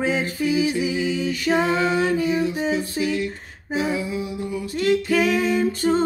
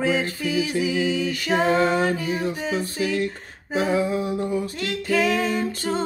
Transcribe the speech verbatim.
Great physician, heals the sick, the lost he came to